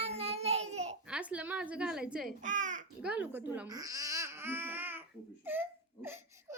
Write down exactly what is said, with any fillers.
असलं माझं घालायचंय, घालू का तुला मग?